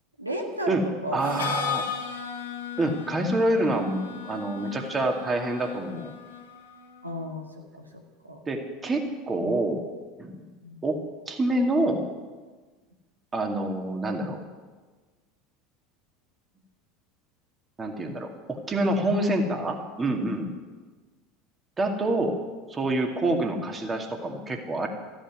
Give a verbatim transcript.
うん、ああ、うん、買い揃えるのは、あの、めちゃくちゃ大変だと思う。ああ、そっかそっか。で、結構、大きめの、あの、なんだろう、なんて言うんだろう、大きめのホームセンターうんうん。だと、そういう工具の貸し出しとかも結構ある。